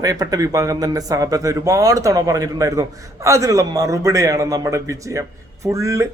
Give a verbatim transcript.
പറയപ്പെട്ട വിഭാഗം തന്നെ സാബിത്ത് ഒരുപാട് തവണ പറഞ്ഞിട്ടുണ്ടായിരുന്നു. അതിനുള്ള മറുപടിയാണ് നമ്മുടെ വിജയം. ഫുള്ള്